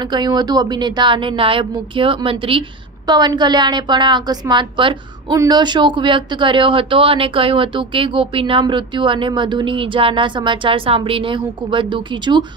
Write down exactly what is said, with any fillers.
કહ્યું હતું। અભિનેતા અને નાયબ મુખ્યમંત્રી પવન કલ્યાણે પણ આ અકસ્માત પર ઊંડો શોક વ્યક્ત કર્યો હતો અને કહ્યું હતું કે ગોપીના મૃત્યુ અને મધુની ઈજાના સમાચાર સાંભળીને હું ખૂબ જ દુઃખી છું।